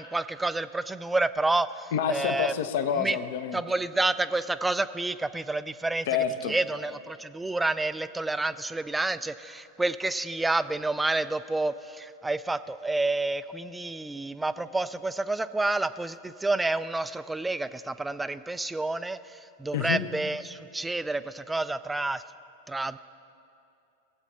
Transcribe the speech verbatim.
qualche cosa delle procedure, però ma è sempre eh, la stessa cosa, metabolizzata questa cosa qui, capito? Le differenze certo. che ti chiedono nella procedura, nelle tolleranze sulle bilance, quel che sia, bene o male dopo hai fatto. E quindi mi ha proposto questa cosa qua, la posizione è un nostro collega che sta per andare in pensione, dovrebbe succedere questa cosa tra, tra